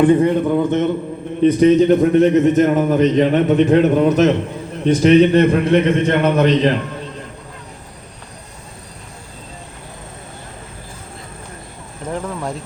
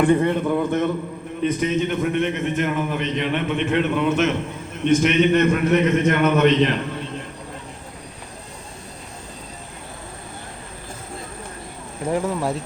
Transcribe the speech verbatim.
പ്രതിഭയുടെ പ്രവർത്തകർ ഈ സ്റ്റേജിൻ്റെ ഫ്രണ്ടിലേക്ക് എത്തിച്ചേരണമെന്ന് അറിയിക്കുകയാണ്. പ്രതിഭയുടെ പ്രവർത്തകർ ഈ സ്റ്റേജിൻ്റെ ഫ്രണ്ടിലേക്ക് എത്തിച്ചേരണമെന്ന് അറിയിക്കുകയാണ്. മരി